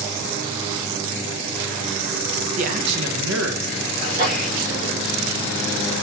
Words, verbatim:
The action of nerve.